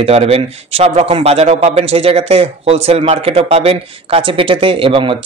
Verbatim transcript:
দিতে পারবেন। সব রকম বাজারও পাবেন সেই জায়গাতে, হোলসেল মার্কেটও পাবেন কাছে পিঠেতে এবং